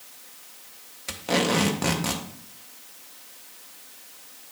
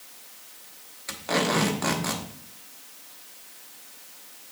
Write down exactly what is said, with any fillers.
(no speech)